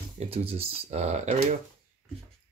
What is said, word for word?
into this uh, area.